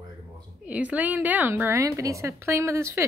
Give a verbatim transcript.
He's laying down, Brian, but he's playing with his fish.